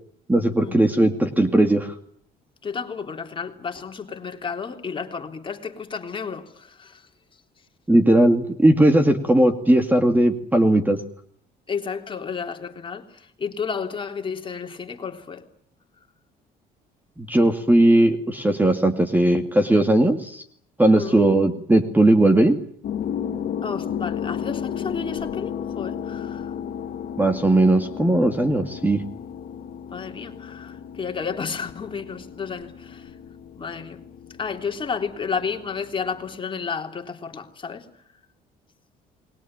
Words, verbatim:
No sé por qué le sube tanto el precio. Yo tampoco, porque al final vas a un supermercado y las palomitas te cuestan un euro. Literal. Y puedes hacer como diez tarros de palomitas. Exacto, o sea, es que al final. ¿Y tú la última vez que te diste en el cine, cuál fue? Yo fui, ush, hace bastante, hace casi dos años, cuando Mm. estuvo Deadpool y Wolverine, Ah, os- vale, ¿hace dos años salió ya esa peli? Joder, más o menos, como dos años, sí. madre mía. Que ya que había pasado menos, dos años. Madre mía. Ah, yo esa la vi, pero la vi una vez ya la pusieron en la plataforma, ¿sabes?